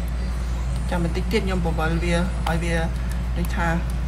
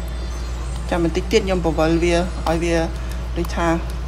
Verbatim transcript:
ចាំបន្តិចទៀតខ្ញុំបង្វិលវាឲ្យវាដូចថា